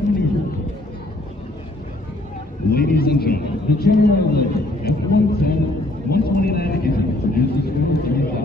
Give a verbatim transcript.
Ladies and gentlemen, the general election at one ten, one twenty-nine introduces